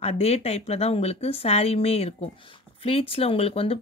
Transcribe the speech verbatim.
அதே டைப்பில் தான் உங்களுக்கு சாரியுமே இருக்கும். ஃப்ளீட்ஸில் உங்களுக்கு வந்து